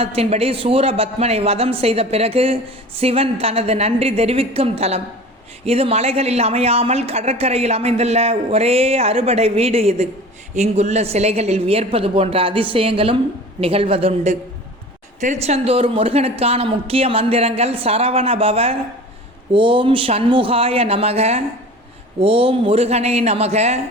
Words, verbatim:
புராணத்தின்படி சூரபத்மனை வதம் செய்த பிறகு சிவன் தனது நன்றி தெரிவிக்கும் தலம் இது. மலைகளில் அமையாமல் கடற்கரையில் அமைந்துள்ள ஒரே அறுபடை வீடு இது. இங்குள்ள சிலைகளில் வியற்பது போன்ற அதிசயங்களும் நிகழ்வதுண்டு. திருச்செந்தூர் முருகனுக்கான முக்கிய மந்திரங்கள் சரவணபவ, ஓம் ஷண்முகாய நமக, ஓம் முருகனை நமக,